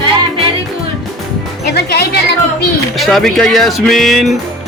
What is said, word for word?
Very good. Sabi kay Yasmin,